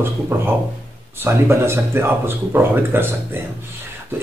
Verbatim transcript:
उसको प्रभावशाली बना सकते हैं, आप उसको प्रभावित कर सकते हैं। तो